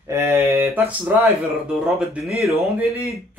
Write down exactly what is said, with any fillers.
É, Taxi Driver, do Robert De Niro, onde ele